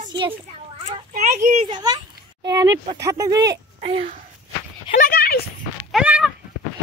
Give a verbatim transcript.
আমি পথাৰত গৈ হেল্ল' গাইছ